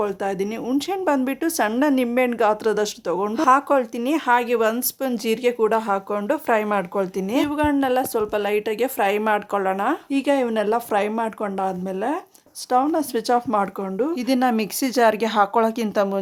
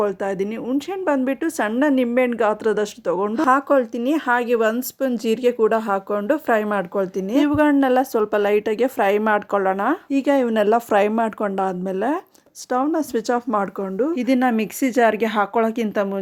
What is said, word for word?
ಹಾಕೊಳ್ತಾ ಇದ್ದೀನಿ. ಹುಣಸೆಹಣ್ಣು ಬಂದುಬಿಟ್ಟು ಸಣ್ಣ ನಿಂಬೆಹಣ್ಣು ಗಾತ್ರದಷ್ಟು ತೊಗೊಂಡು ಹಾಕೊಳ್ತೀನಿ. ಹಾಗೆ ಒಂದು ಸ್ಪೂನ್ ಜೀರಿಗೆ ಕೂಡ ಹಾಕ್ಕೊಂಡು ಫ್ರೈ ಮಾಡ್ಕೊಳ್ತೀನಿ. ಇವುಗಳನ್ನೆಲ್ಲ ಸ್ವಲ್ಪ ಲೈಟಾಗಿ ಫ್ರೈ ಮಾಡ್ಕೊಳ್ಳೋಣ. ಈಗ ಇವನ್ನೆಲ್ಲ ಫ್ರೈ ಮಾಡ್ಕೊಂಡಾದ್ಮೇಲೆ ಸ್ಟವ್ನ ಸ್ವಿಚ್ ಆಫ್ ಮಾಡಿಕೊಂಡು ಇದನ್ನು ಮಿಕ್ಸಿ ಜಾರ್ಗೆ ಹಾಕೊಳ್ಳೋಕ್ಕಿಂತ ಮುಂಚೆ